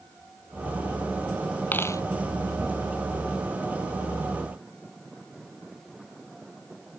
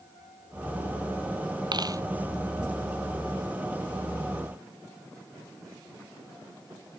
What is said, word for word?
(no speech)